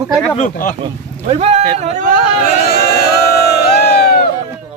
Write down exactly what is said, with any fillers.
Hariban, hariban.